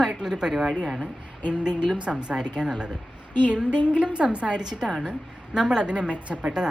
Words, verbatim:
ആയിട്ടുള്ളൊരു പരിപാടിയാണ് എന്തെങ്കിലും സംസാരിക്കുക എന്നുള്ളത്. ഈ എന്തെങ്കിലും സംസാരിച്ചിട്ടാണ് നമ്മൾ അതിനെ മെച്ചപ്പെട്ടത്